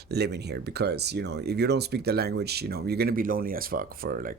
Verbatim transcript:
living here, because you know if you don't speak the language, you know you're gonna be lonely as fuck for like